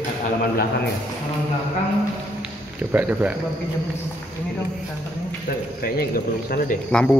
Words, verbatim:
Halaman belakang ya? Halaman belakang. Coba coba. Coba pinjam ini dong, senternya. Kayaknya nggak perlu sana deh. Lampu.